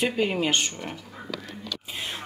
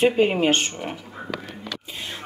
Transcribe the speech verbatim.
Все перемешиваю.